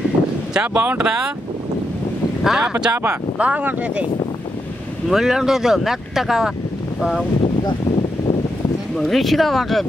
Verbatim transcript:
చేప బాగుంటుందా? చేప చేప బాగుంటుంది, ముళ్ళు ఉండదు, మెత్తగా రుచిగా ఉంటుంది.